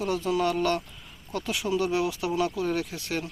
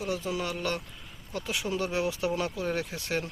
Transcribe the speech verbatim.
করার জন্য আল্লাহ কত সুন্দর ব্যবস্থাপনা করে রেখেছেন।